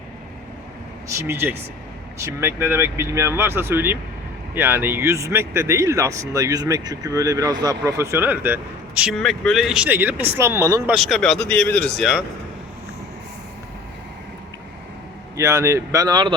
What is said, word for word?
Çimeceksin. Çimmek ne demek bilmeyen varsa söyleyeyim. Yani yüzmek de değil de aslında yüzmek çünkü böyle biraz daha profesyonel de. Çimmek böyle içine girip ıslanmanın başka bir adı diyebiliriz ya. Yani ben Arda